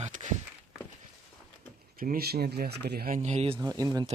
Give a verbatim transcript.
Приміщення для зберігання різного інвентарю.